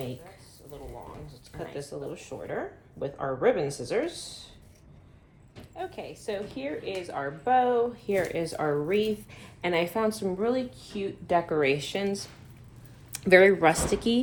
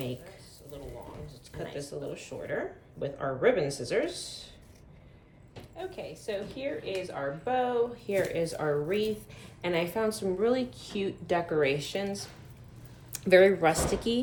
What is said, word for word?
make a little long. Let's cut nice this a little shorter with our ribbon scissors. Okay, so here is our bow, here is our wreath, and I found some really cute decorations, very rustic-y.